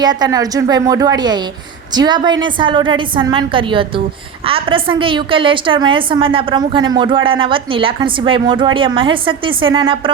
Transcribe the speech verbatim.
હતા અને અર્જુનભાઈ મોઢવાડિયાએ જીવાભાઈને સાલ ઓઢાડી સન્માન કર્યું હતું। આ પ્રસંગે યુકે લેસ્ટર મહેર સમાજના પ્રમુખ અને મોઢવાડાના વતની લાખણસિંહભાઈ મોઢવાડિયા મહેર શક્તિ સેનાના